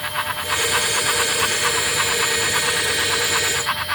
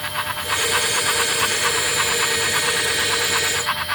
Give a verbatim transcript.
(no speech)